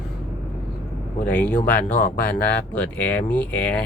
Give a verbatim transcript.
ผู้ใดอยู่บ้านนอกบ้านนาเปิดแอร์มีแอร์